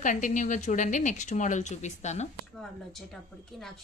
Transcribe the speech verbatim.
కంటిన్యూగా చూడండి. Next model చూపిస్తాను. మోడల్ వచ్చేటప్పటికి